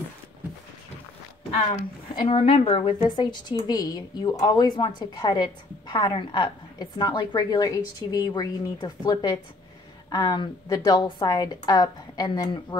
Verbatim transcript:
Um, and remember, with this H T V, you always want to cut it pattern up. It's not like regular H T V where you need to flip it, um, the dull side up and then